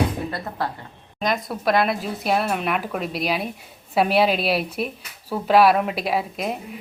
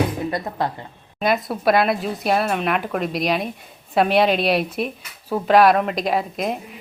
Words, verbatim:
இருக்குன்றதை பார்க்கலாம். சூப்பரான ஜூஸியான நம்ம நாட்டுக்கோழி பிரியாணி செம்மையாக ரெடி ஆகிடுச்சு. சூப்பராக அரோமேட்டிக்காக இருக்குது.